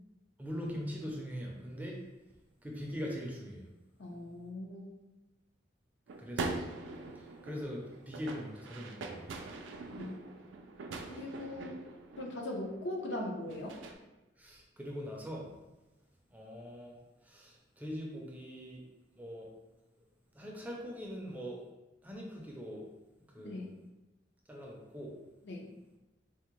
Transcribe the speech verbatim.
물론 김치도 중요해요. 근데 그 비계가 제일 중요해요. 어... 그래서 그래서 비계를 먼저 다져 먹어요. 그리고 그럼 다져 먹고 그다음 뭐예요? 그리고 나서 어 돼지고기 뭐 살, 살코기는 뭐 한 입 크기로 그 네. 잘라 놓고 네.